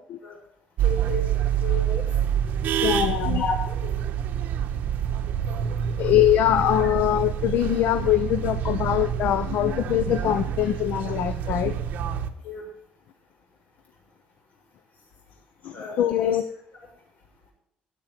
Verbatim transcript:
Yeah. Yeah, uh, today we are going to talk about uh, how to build the confidence in our life, right? So,